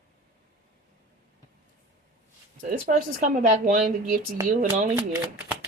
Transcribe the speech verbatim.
So this person's coming back wanting to give to you and only you.